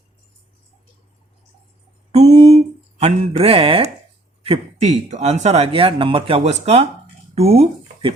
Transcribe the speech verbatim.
Two hundred fifty. तो answer आ गया, number क्या हुआ इसका, टू फिफ्टी।